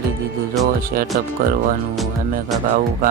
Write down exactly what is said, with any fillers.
દીધું જો સેટઅપ કરવાનું અમે કાંઈક આવું